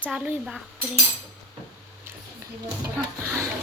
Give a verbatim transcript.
चालू आहे. बापरे.